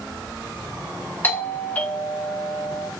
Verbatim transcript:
(no speech)